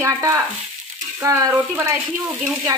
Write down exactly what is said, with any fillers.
आटा का रोटी बनाई थी, वो गेहूं के